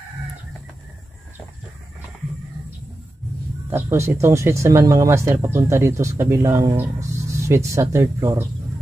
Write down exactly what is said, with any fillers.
Tapos itong switch naman mga master papunta dito sa kabilang switch sa third floor.